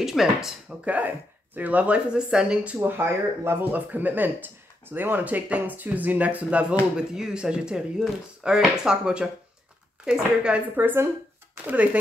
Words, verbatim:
engagement. Okay. So your love life is ascending to a higher level of commitment. So they want to take things to the next level with you, Sagittarius. All right, let's talk about you. Okay, Spirit Guides, the person. What do they think?